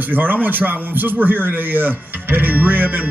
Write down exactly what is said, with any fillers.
Sweetheart, I'm going to try one. Since we're here at a, uh, at a rib and